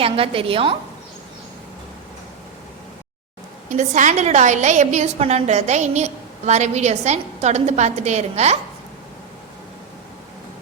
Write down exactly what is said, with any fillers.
அங்கே தெரியும். இந்த சாண்டல்வுட் ஆயிலில் எப்படி யூஸ் பண்ணுன்றதை இன்னும் வர வீடியோஸை தொடர்ந்து பார்த்துட்டே இருங்க.